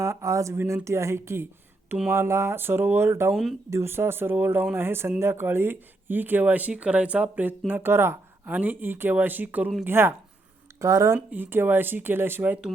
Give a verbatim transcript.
आज विनंती आहे की तुम्हाला सर्व्हर डाऊन, दिवसा सर्व्हर डाऊन आहे, संध्याकाळी ई के वाय सी करायचा प्रयत्न करा आणि ई के वाय सी करून घ्या, कारण ई के वाय सी केल्याशिवाय तुम